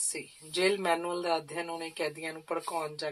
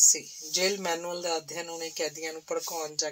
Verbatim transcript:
ਸੀ। ਜੇਲ੍ਹ manual ਦਾ ਅਧਿਐਨ ਉਹਨੇ ਕੈਦੀਆਂ ਨੂੰ ਭੜਕਾਉਣ ਜਾਂ